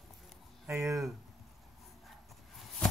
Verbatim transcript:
hay ư.